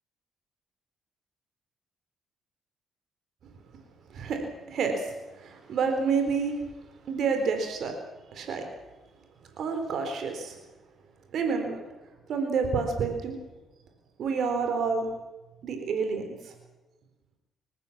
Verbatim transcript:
Yes, but maybe they're just shy shy or cautious. Remember, from their perspective, we are all the aliens.